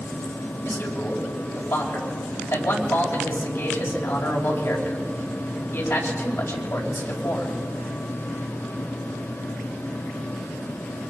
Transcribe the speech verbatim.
Mister Gould, the father, had one fault in his sagacious and honorable character. He attached too much importance to form.